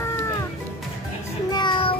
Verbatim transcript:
Snow.